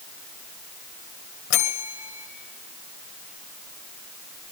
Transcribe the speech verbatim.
(no speech)